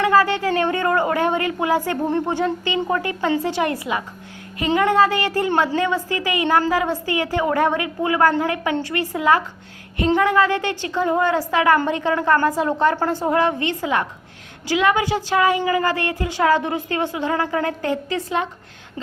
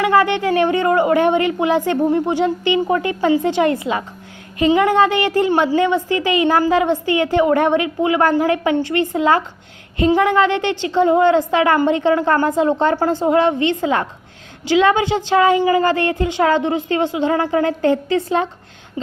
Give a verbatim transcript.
हिंगणघाट येथे नेवरी रोड ओढ्यावरील पुलाचे भूमिपूजन तीन कोटी पंचेचाळीस लाख. हिंगणघाट येथील मदने वस्ती ते इनामदार वस्ती येथे ओढ्यावरील पूल बांधणे पंचवीस लाख. हिंगणघाट येथे चिखलहोळ रस्ता डांबरीकरण कामाचा लोकार्पण सोहळा वीस लाख. जिल्हा परिषद शाळा हिंगणघाट येथील शाळा दुरुस्ती व सुधारणा करण्यात तेहतीस लाख.